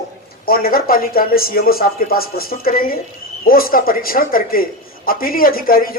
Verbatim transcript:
और नगर पालिका में सीएमओ साहब के पास प्रस्तुत करेंगे। वो उसका परीक्षण करके अपीली अधिकारी